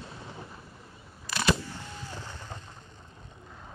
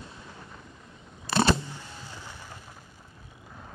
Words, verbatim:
(no speech)